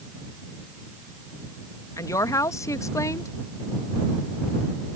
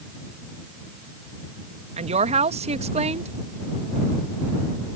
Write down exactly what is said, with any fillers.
"And your house?" he exclaimed.